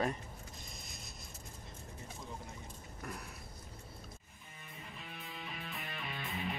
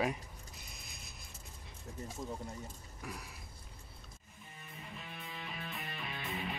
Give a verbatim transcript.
Okay. Jadi fuego con ella.